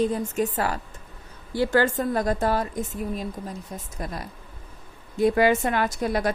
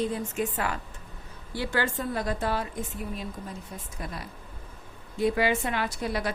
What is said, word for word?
Experience के साथ ये पर्सन लगातार इस यूनियन को मैनिफेस्ट कर रहा है। ये पर्सन आजकल लगातार